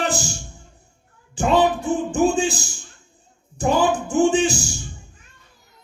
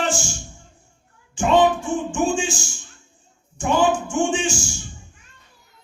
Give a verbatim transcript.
Don't do, do this. Don't do this.